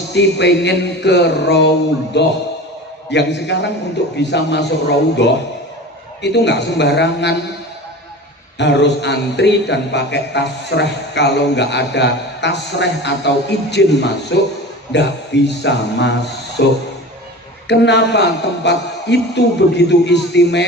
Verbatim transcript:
Mesti pengen ke Raudhah. Yang sekarang untuk bisa masuk Raudhah itu nggak sembarangan, harus antri dan pakai tasreh. Kalau nggak ada tasreh atau izin masuk, nggak bisa masuk. Kenapa tempat itu begitu istimewa?